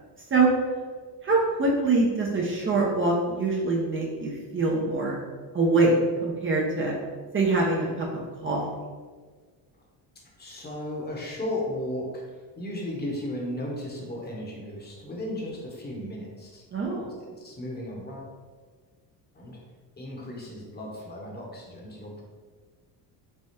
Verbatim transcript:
So, how quickly does a short walk usually make you feel more awake compared to, say, having a cup of coffee? So, a short walk usually gives you a noticeable energy boost within just a few minutes, as Oh, it's moving around, increases blood flow and oxygen to your